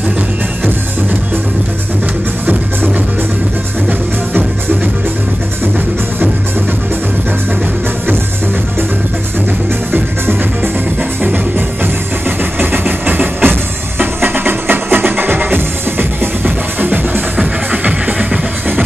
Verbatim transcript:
(no speech)